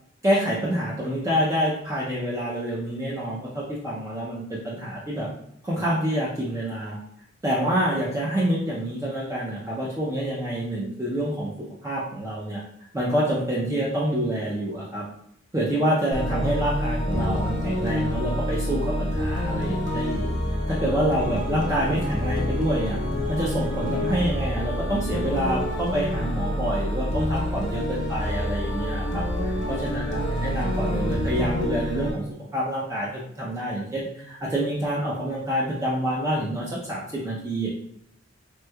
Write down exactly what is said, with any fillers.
แก้ไขปัญหาตรงนี้ได้ได้ภายในเวลาเร็วๆนี้แน่นอนเพราะเท่าที่ฟังมาแล้วมันเป็นปัญหาที่แบบค่อนข้างที่จะกินเวลาแต่ว่าอยากจะให้นึกอย่างนี้ก็แล้วกันนะครับว่าช่วงนี้ยังไงหนึ่งคือเรื่องของสุขภาพของเราเนี่ยมันก็จำเป็นที่จะต้องดูแลอยู่ครับเผื่อที่ว่าจะทำให้ร่างกายของเรามันแข็งแรงแล้วเราก็ไปสู้กับปัญหาอะไรอย่างนี้ได้อยู่ถ้าเกิดว่าเราแบบร่างกายไม่แข็งแรงไปด้วยอ่ะมันจะส่งผลทำให้ยังไงเราก็ต้องเสียเวลาเข้าไปหาหมอบ่อยหรือว่าต้องพักผ่อนเยอะเกินไปอะไรอย่างเงี้ยครับเพราะฉะนั้นแนะนำก่อนเลยพยายามดูแลในเรื่องของสุขภาพร่างกายที่ทำได้อย่างเช่นอาจจะมีการออกกำลังกายประจำวันว่าอย่างน้อยสักสามสิบนาที